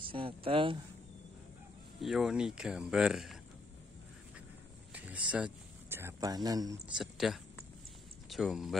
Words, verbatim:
Wisata Yoni Gambar, Desa Japanan, Sedah, Jombang.